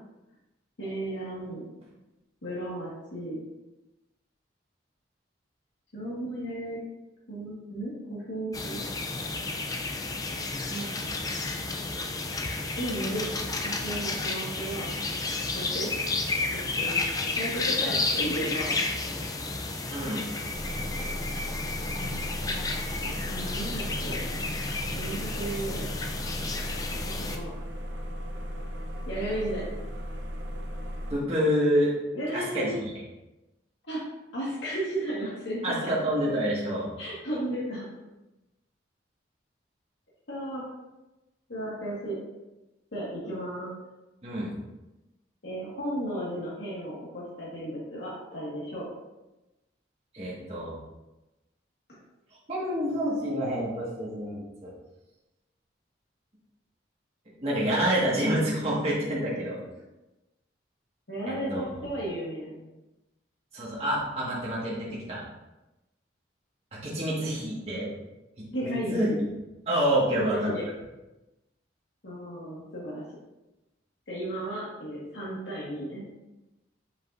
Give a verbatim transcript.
해양室町情報ややごふんいいププー、アスカ時代。あ、アスカ時代忘れてた。アスカ飛んでたでしょ。飛んでた。ああ、それは悔しい。じゃあ、行きます。うん。えー本能寺の変を起こした人物は誰でしょえっと、本能寺の変とした人物。なんかやられた人物が覚えてんだけど。う。やられた人は有名。そうそう。あ、あ、待って待って、出てきた。明智光秀って正解です。あ、オッケー、よかった。光秀。ああ、素晴らしい。じゃあ今は、えー、さん対にね。